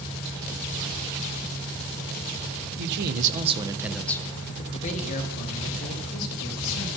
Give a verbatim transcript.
Eugene is also an attendant, waiting here for me until it constitutes